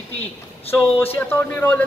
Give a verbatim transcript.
So, si Attorney Roland